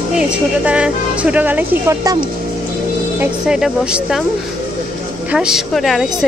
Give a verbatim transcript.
এই ছোট তারা ছোটকালে কি করতাম, এক সাইডে বসতাম, ঠাস করে আরেক সাইড